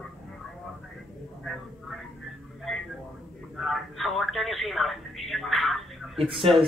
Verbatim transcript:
So what can you see now? It says